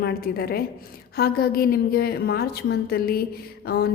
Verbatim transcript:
ಮಾಡ್ತಿದ್ದಾರೆ. ಹಾಗಾಗಿ ನಿಮಗೆ ಮಾರ್ಚ್ ಮಂತಲ್ಲಿ